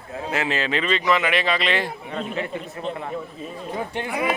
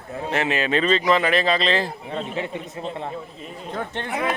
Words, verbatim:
ನಿರ್ವಿಘ್ನ ನಡೆಯಂಗಾಗ್ಲಿ.